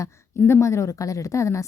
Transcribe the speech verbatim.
இந்த மாதிரி ஒரு கலர் எடுத்து அதை நான்